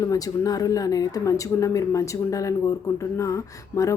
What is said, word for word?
మంచిగా ఉన్నారు. నేనైతే మంచిగా ఉన్నా, మీరు మంచిగా ఉండాలని కోరుకుంటున్నా. మరో